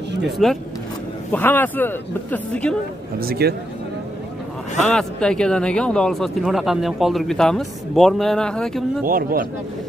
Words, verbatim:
Sizlar? Bu hammasi bitta siznikimi? Bizniki. Hammasi bitta akadan ekan. Xudo xolisa telefon raqamini ham qoldirib ketamiz. Bormi yana aka bunda? Bor, bor.